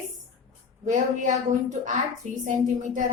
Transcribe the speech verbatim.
where we are going to add three centimeter